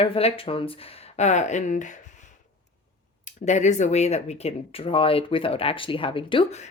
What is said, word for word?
of electrons, uh, and there is a way that we can draw it without actually having to